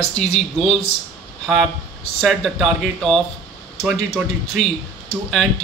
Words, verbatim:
S D G goals have set the target of twenty twenty-three to end